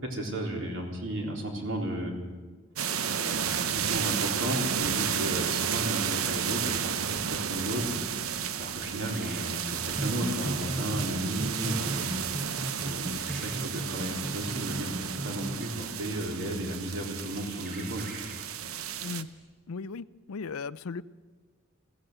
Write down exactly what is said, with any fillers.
En fait, c'est ça, j'ai j'ai un petit un sentiment de d'impuissance important. Je me dis que, heu, si moi j'arrive à faire les autres, je pense que personne d'autre. Alors qu'au final, ben, quelqu'un d'autre, un voisin, un ami, heu, je sais que le travail en entreprise, le but, c'est pas non plus de porter, heu, l'aide et la misère de tout le monde sur mes épaules. Mmh. Oui, oui, oui, heu, absolu